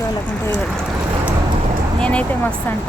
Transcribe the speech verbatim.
వాళ్ళకంటే నేనైతే మస్తు అంట.